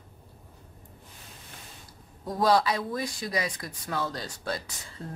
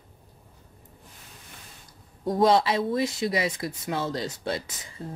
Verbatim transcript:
Well, I wish you guys could smell this, but